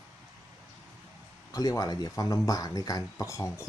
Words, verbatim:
เขาเรียกว่าอะไรเดี๋ยวความลำบากในการประคอง